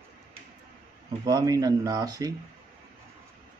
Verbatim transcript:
व मिनन्नासि